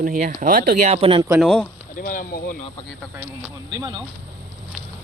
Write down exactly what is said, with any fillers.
Hiya, awa to gyapon an kuno. Di man ang mohon, pakita kayo mo mohon. Di man oh.